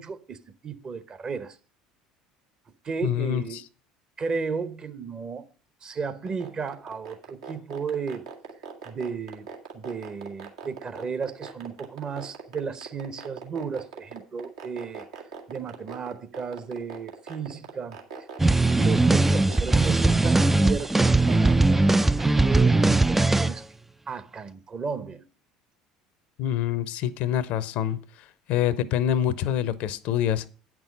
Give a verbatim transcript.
mucho este tipo de carreras, que mm. eh, creo que no se aplica a otro tipo de, de, de, de carreras que son un poco más de las ciencias duras, por ejemplo, eh, de matemáticas, de física. Acá en Colombia. Mm, sí, tienes razón. Eh, depende mucho de lo que estudias.